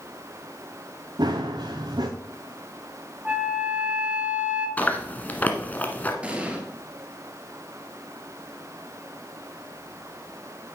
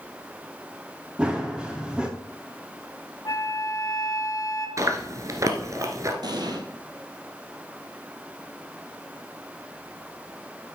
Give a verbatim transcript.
(no speech)